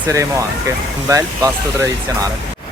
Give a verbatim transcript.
Passeremo anche un bel pasto tradizionale.